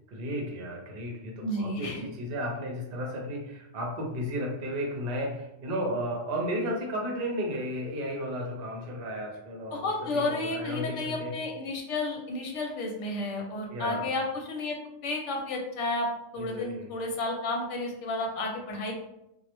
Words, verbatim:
Great यार, great! ये तो जी। बहुत ही अच्छी चीज़ है, आपने जिस तरह से अपनी आपको बिज़ी रखते हुए एक नए यू नो अ, और मेरे ख़्याल से काफ़ी ट्रेंडिंग है ये एआई वाला जो काम चल रहा है आजकल और बहुत बहुत सारी और चीज़ों को ये कहीं न कहीं एनोटेशन के अपने इनिशियल इनिशियल फ़ेज़ में है और आगे या आप कुछ नहीं है तो पे काफ़ी अच्छा है, आप थोड़े दिन एग्ज़ैक्टली। थोड़े साल काम करिए उसके बाद आप आगे पढ़ाई